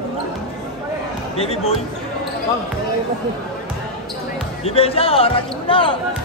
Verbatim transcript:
Baby boy. Bang, di beza, rajin na.